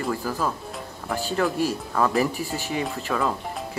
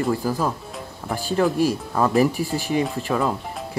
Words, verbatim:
고 있어서 아마 시력이 아마 멘티스 씨에프처럼